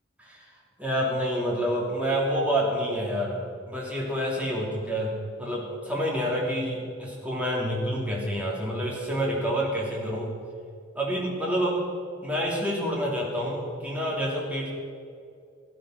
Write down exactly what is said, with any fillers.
यार नहीं, मतलब मैं वो बात नहीं है यार। बस ये तो ऐसे ही हो चुका है। मतलब समझ नहीं आ रहा कि इसको मैं निकलूं कैसे यहाँ से, मतलब इससे मैं रिकवर कैसे करूं अभी। मतलब मैं इसलिए छोड़ना चाहता हूँ कि ना, जैसा पेट